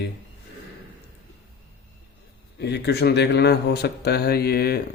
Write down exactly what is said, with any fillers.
ये क्वेश्चन देख लेना, हो सकता है ये